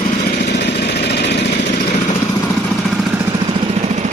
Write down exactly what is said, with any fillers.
(no speech)